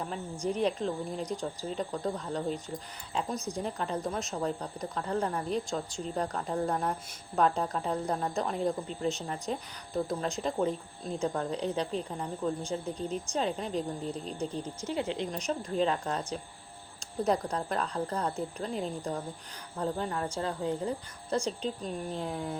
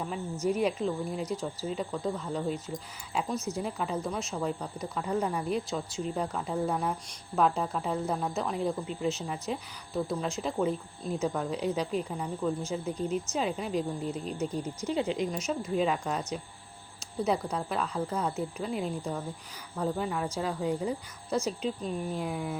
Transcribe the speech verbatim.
আমার নিজেরই একটা লোভনীয় লাগছে চচ্চড়িটা কত ভালো হয়েছিল। এখন সিজনে কাঁঠাল তোমরা সবাই পাবে, তো কাঁঠাল দানা দিয়ে চচ্চড়ি বা কাঁঠাল দানা বাটা কাঁঠাল দানার দিয়ে অনেক রকম প্রিপারেশন আছে, তো তোমরা সেটা করেই নিতে পারবে। এই দেখো এখানে আমি কলমি শাক দেখিয়ে দিচ্ছি আর এখানে বেগুন দিয়ে দেখিয়ে দিচ্ছি, ঠিক আছে। এগুলো সব ধুয়ে রাখা আছে। তো দেখো তারপর হালকা হাতে একটু নেড়ে নিতে হবে, ভালো করে নাড়াচাড়া হয়ে গেলে জাস্ট একটু